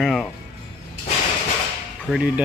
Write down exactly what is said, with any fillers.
Wow. Pretty